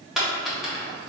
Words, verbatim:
(no speech)